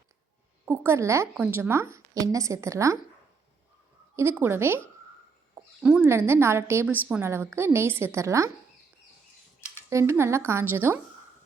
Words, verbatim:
குக்கரில் கொஞ்சமாக எண்ணெய் சேர்த்துடலாம். இது கூடவே மூணுலேருந்து நாலு டேபிள் ஸ்பூன் அளவுக்கு நெய் சேர்த்துடலாம். ரெண்டும் நல்லா காஞ்சதும்